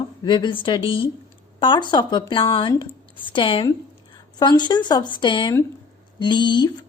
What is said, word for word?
we will study parts of a plant, stem, functions of stem, leaf,